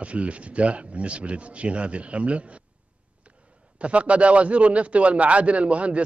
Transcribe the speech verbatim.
حفل الافتتاح بالنسبة لتدشين هذه الحملة. تفقد وزير النفط والمعادن المهندس